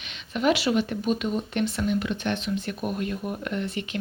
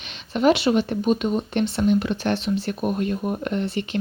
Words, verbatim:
Завершувати буду тим самим процесом, з якого його, з яким